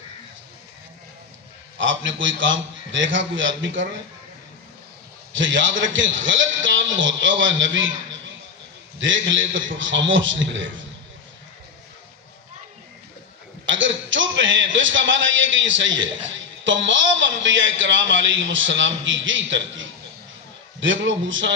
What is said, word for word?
आपने कोई काम देखा कोई आदमी कर रहा है? तो याद रखें, गलत काम होता हुआ नबी देख ले तो फिर खामोश नहीं रहेगा। अगर चुप हैं तो इसका माना यह कि ये सही है। तमाम अंबिया किराम अलैहिमुस्सलाम की यही तरकीब देख लो। मूसा